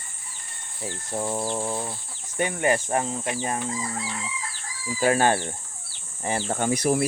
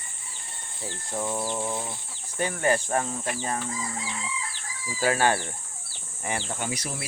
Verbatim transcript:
Okay, so stainless ang kanyang internal. Ayan, naka Misumi